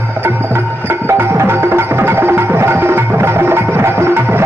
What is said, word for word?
(no speech)